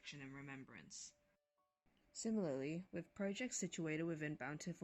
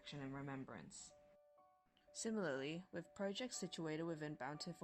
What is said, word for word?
and remembrance. Similarly, with projects situated within bountiful